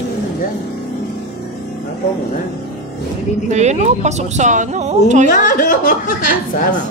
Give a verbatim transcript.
Ayun o, pasok sana o. Oo nga no. Sana